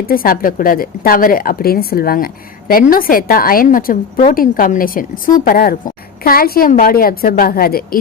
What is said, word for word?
சேர்த்து சாப்பிடக்கூடாது, தவறு அப்படின்னு சொல்லுவாங்க. ரெண்டும் சேர்த்தா அயன் மற்றும் புரோட்டீன் காம்பினேஷன் சூப்பரா இருக்கும். கால்சியம் பாடி அப்சர்ப் ஆகாது.